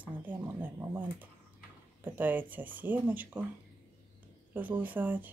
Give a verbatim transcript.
Де мене момент питається сімочку розлизати.